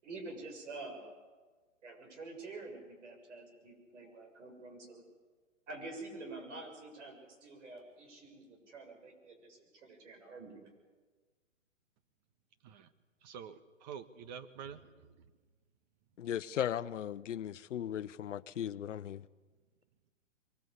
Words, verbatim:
even just uh, got a Trinitarian to be baptized in Jesus' name where I come from. So I guess even in my mind, sometimes I still have issues with trying to make that this is Trinitarian argument. All right. So, Hope, you there, brother? Yes, sir. I'm uh, getting this food ready for my kids, but I'm here.